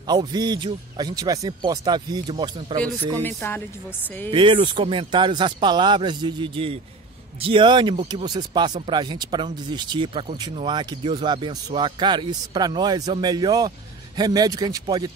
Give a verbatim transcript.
ao vídeo. A gente vai sempre postar vídeo mostrando para vocês. Pelos comentários de vocês. Pelos comentários, as palavras de, de, de, de ânimo que vocês passam para a gente, para não desistir, para continuar, que Deus vai abençoar. Cara, isso para nós é o melhor remédio que a gente pode